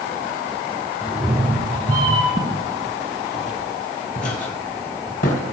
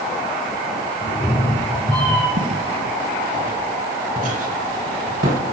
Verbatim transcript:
(no speech)